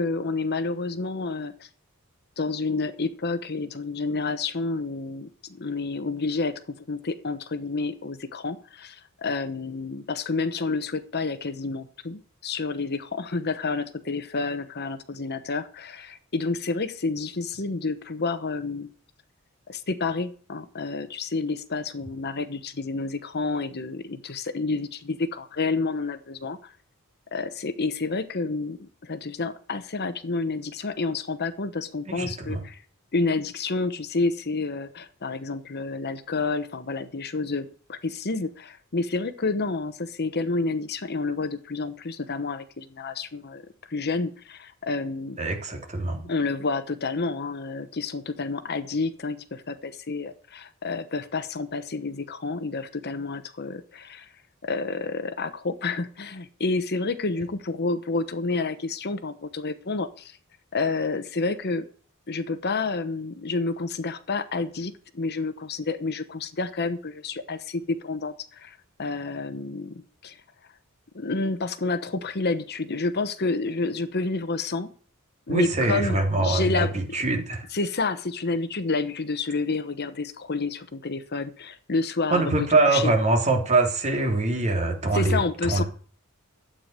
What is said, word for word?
Heu, on est malheureusement, heu, dans une époque et dans une génération où on est obligé à être confronté entre guillemets «aux écrans». Hem, parce que même si on le souhaite pas, il y a quasiment tout sur les écrans, à travers notre téléphone, à travers notre ordinateur et donc c'est vrai que c'est difficile de pouvoir, hem, séparer, hein, heu, tu sais, l'espace où on arrête d'utiliser nos écrans et de et de s les utiliser quand réellement on en a besoin. Heu, c'est et c'est vrai que, mmh, ça devient assez rapidement une addiction et on se rend pas compte parce qu'on Et pense justement. qu'une addiction, tu sais, c'est, heu, par exemple, heu, l'alcool, enfin voilà, des choses, heu, précises. Mais c'est vrai que non, hein, ça c'est également une addiction et on le voit de plus en plus, notamment avec les générations, heu, plus jeunes. Hem, Exactement. on le voit totalement, hein, heu, qui sont totalement addicts, hein, qui peuvent pas passer, heu heu, peuvent pas s'en passer des écrans. Ils doivent totalement être, heu heu, accros et c'est vrai que du coup pour re pour retourner à la question, enfin pour te répondre, heu, c'est vrai que je peux pas, hem, je me considère pas addict, mais je me considère mais je considère quand même que je suis assez dépendante. Hem, mmh, parce qu'on a trop pris l'habitude. Je pense que je je peux vivre sans, Oui, mais c'est comme vraiment j'ai une la habitude. c'est ça, c'est une habitude, l'habitude de se lever et regarder scroller sur ton téléphone le On soir ne avant peut de te pas coucher. vraiment s'en passer, oui, heu, dans C'est ça, on les peut dans s'en